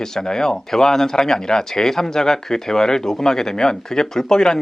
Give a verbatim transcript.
계시잖아요. 대화하는 사람이 아니라 제삼자가 그 대화를 녹음하게 되면 그게 불법이라는